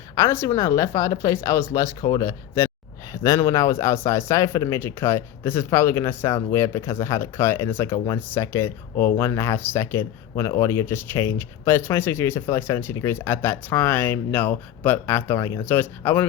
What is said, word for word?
Honestly, when I left out of the place, I was less colder than Then when I was outside. Sorry for the major cut. This is probably going to sound weird because I had a cut and it's like a one second or one and a half second when the audio just changed. But it's twenty-six degrees. I feel like seventeen degrees at that time. No, but after again. So it's, I want to